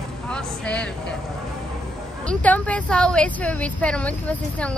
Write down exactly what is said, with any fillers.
Oh, sério, cara. Então, pessoal, esse foi o vídeo. Espero muito que vocês tenham